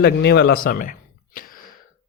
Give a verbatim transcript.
लगने वाला समय।